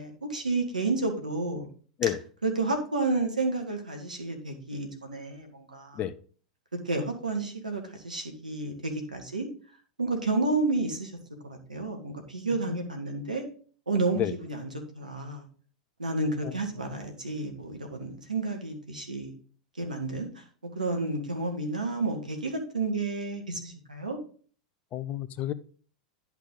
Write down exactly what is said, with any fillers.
혹시 개인적으로 네. 그렇게 확고한 생각을 가지시게 되기 전에 뭔가 네. 그렇게 확고한 시각을 가지시기 되기까지 뭔가 경험이 있으셨을 것 같아요. 뭔가 비교당해 봤는데 '어 너무 네. 기분이 안 좋더라. 나는 그렇게 하지 어. 말아야지.' 뭐 이런 생각이 드시게 만든 뭐 그런 경험이나 뭐 계기 같은 게 있으실까요? 어 저게